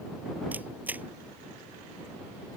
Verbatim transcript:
(no speech)